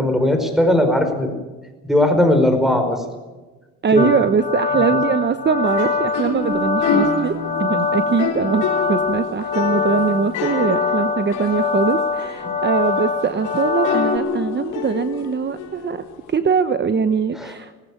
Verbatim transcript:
لما الاغنيه تشتغل ابقى عارف ان دي واحده من الاربعه مثلا كده. ايوه بس احلام دي انا اصلا ما اعرفش، احلام ما بتغنيش مصري يعني اكيد انا ما بسمعش احلام بتغني مصري، هي احلام حاجه تانية خالص. آه بس اصلا انا انا بتغني اللي هو كده ب- يعني